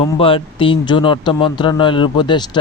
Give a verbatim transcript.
সোমবার তিন জুন অর্থ মন্ত্রণালয়ের উপদেষ্টা